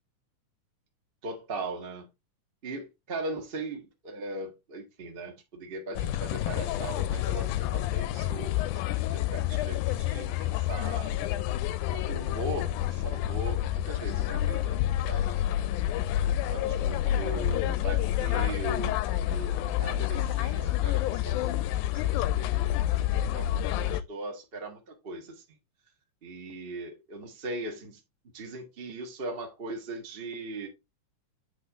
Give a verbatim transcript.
Total, né? E, cara, não sei, é, enfim, né? Tipo, ninguém vai saber falar o negócio de vocês, mas eu tive que pensar, eu vou, eu vou, muitas vezes, me ajudou a superar muita coisa, assim. E eu não sei, assim, dizem que isso é uma coisa de